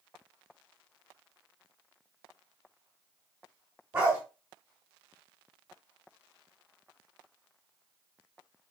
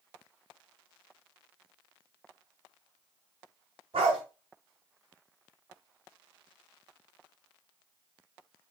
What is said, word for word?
(no speech)